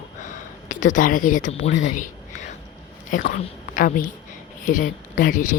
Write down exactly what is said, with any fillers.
কিন্তু তার আগে যাতে মরে দাঁড়িয়ে। এখন আমি এটা গাড়িতে